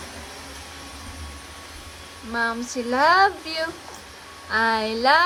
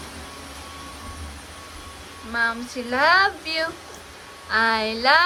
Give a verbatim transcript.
Moms love you. I love